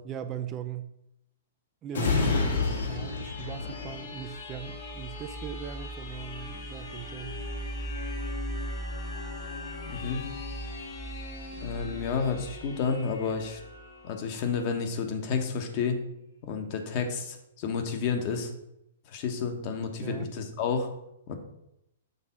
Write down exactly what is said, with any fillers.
Ja, beim Joggen. Und jetzt nicht, dass die Wasserbahn nicht, während, nicht das wäre, sondern während dem Joggen. Mhm. Ähm, ja, hört sich gut an, aber ich, also ich finde, wenn ich so den Text verstehe und der Text so motivierend ist, verstehst du, dann motiviert ja. mich das auch.